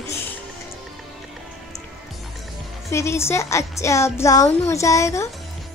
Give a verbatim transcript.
फिर इसे अच्छा ब्राउन हो जाएगा